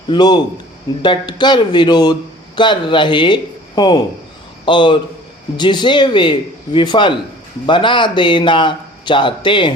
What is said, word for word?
लोग डटकर विरोध कर रहे हों और जिसे वे विफल बना देना चाहते हैं।